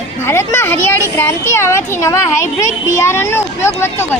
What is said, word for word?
ભારતમાં હરિયાળી ક્રાંતિ આવવાથી નવા હાઇબ્રિડ બિયારણનો ઉપયોગ વધતો ગયો.